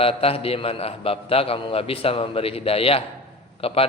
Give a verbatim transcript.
tahdi man ahbabta, kamu nggak bisa memberi hidayah kepada